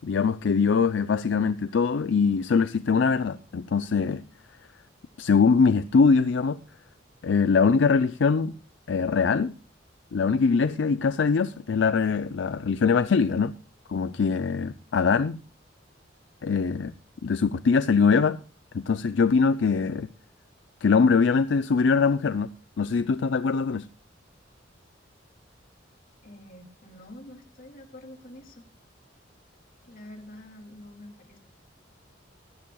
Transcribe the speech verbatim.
Digamos que Dios es básicamente todo y solo existe una verdad. Entonces, según mis estudios, digamos, eh, la única religión eh, real, la única iglesia y casa de Dios es la, re- la religión evangélica, ¿no? Como que Adán, eh, de su costilla salió Eva, entonces yo opino que, que el hombre obviamente es superior a la mujer, ¿no? No sé si tú estás de acuerdo con eso. Eh, no, no estoy de acuerdo con eso. La verdad, no me parece.